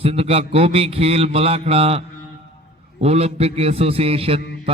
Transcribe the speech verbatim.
सिंध का कौमी खेल मलाखड़ा ओलंपिक एसोसिएशन